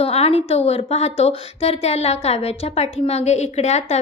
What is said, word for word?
आणि तो वर पाहतो तर त्याला काव्याच्या पाठीमागे इकडे आता